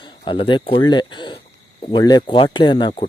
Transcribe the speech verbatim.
ಅಲ್ಲದೆ ಕೊಳ್ಳೆ ಒಳ್ಳೆ ಕ್ವಾಟ್ಲೆಯನ್ನು ಕೊಟ್ಟು